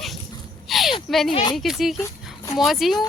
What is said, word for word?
मैं नहीं बनी किसी की, मौसी हूँ।